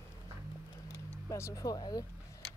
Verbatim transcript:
Mas så får jeg det.